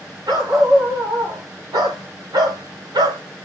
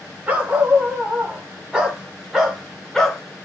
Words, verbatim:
(no speech)